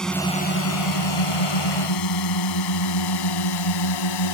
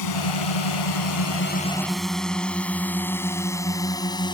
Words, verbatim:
(no speech)